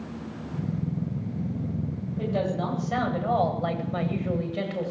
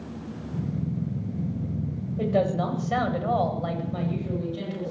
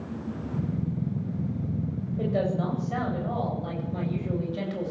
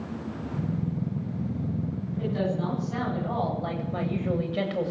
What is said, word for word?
It does not sound at all like my usually gentle